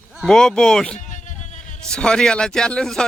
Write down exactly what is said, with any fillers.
वो boat sorry वाला challenge